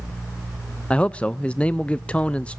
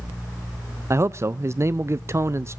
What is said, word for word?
I hope so. His name will give tone and